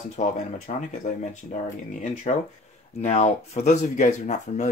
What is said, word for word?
twelve animatronic, as I mentioned already in the intro. Now, for those of you guys who are not familiar